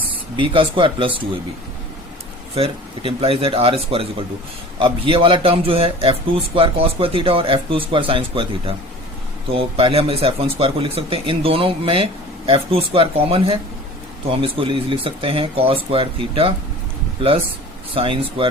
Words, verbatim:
B का square plus two A B, फिर it implies that are square is equal to, अब ये वाला टर्म जो है F two square cos square theta और F two square sine square theta, तो पहले हम इस एफ वन स्क्वायर को लिख सकते हैं, इन दोनों में एफ टू स्क्वायर कॉमन है तो हम इसको लिख सकते हैं cos square theta plus sine square